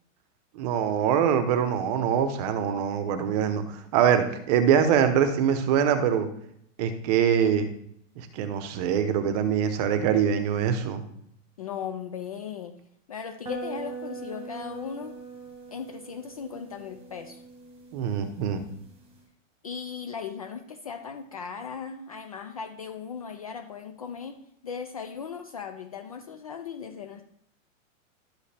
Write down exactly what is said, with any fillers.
No, pero no, no, o sea, no, no, cuatro millones no. A ver, el viaje a San Andrés sí me suena, pero es que, es que no sé, creo que también sale caribeño eso. No, hombre. Bueno, los tiquetes ya los consigo cada uno en trescientos cincuenta mil pesos. Ujú. Y la isla no es que sea tan cara. Además, hay de uno, allá la pueden comer de desayuno, sándwich, de almuerzo, sándwich, de cena.